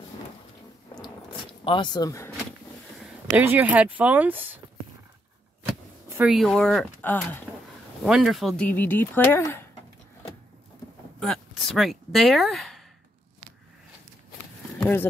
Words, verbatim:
Awesome. There's your headphones for your uh, wonderful D V D player. That's right there. There's a